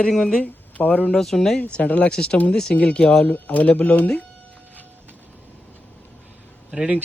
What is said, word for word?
Steering ఉంది, power Windows ఉన్నాయి, central lock system ఉంది, సింగిల్ కీ ఆల్ అవైలబుల్లో ఉంది. రీడింగ్